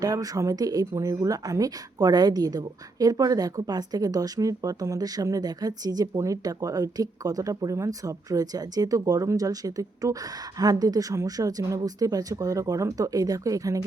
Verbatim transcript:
সমেতই এই পনিরগুলো আমি কড়াইয়ে দিয়ে দেবো। এরপরে দেখো পাঁচ থেকে দশ মিনিট পর তোমাদের সামনে দেখাচ্ছি যে পনিরটা ঠিক কতটা পরিমাণ সফট রয়েছে। আর যেহেতু গরম জল সেহেতু একটু হাত দিতে সমস্যা হচ্ছে, মানে বুঝতেই পারছো কতটা গরম। তো এই দেখো এখানে